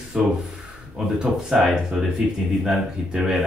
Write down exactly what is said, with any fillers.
So on the top side, so the fifteen did not hit the rail.